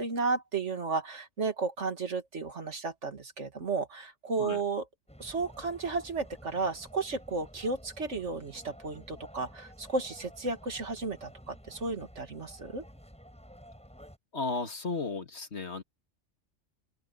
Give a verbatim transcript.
いなっていうのがね、こう感じるっていうお話だったんですけれども、はい。こう、そう感じ始めてから少しこう気をつけるようにしたポイントとか、少し節約し始めたとかってそういうのってあります？ああ、そうですね。あ